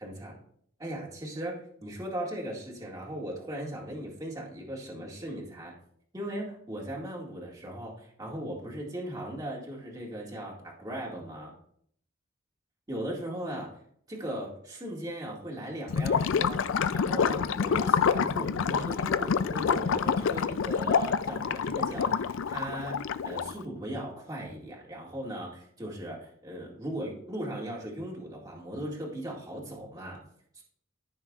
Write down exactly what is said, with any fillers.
很惨。哎呀，其实你说到这个事情，然后我突然想跟你分享一个什么事，你猜？因为我在曼谷的时候，然后我不是经常的就是这个叫打 Grab 吗？有的时候呀，这个瞬间呀会来两辆车，然后呢，我一起来坐，然后这个这个这个叫啥？这个叫它呃速度不要快一点，然后呢就是呃如果路上要是拥堵的话，摩托车比较好走嘛。